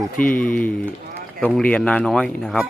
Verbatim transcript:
อยู่ที่โรงเรียนนาน้อยนะครับ